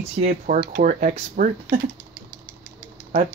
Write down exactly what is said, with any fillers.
G T A parkour expert.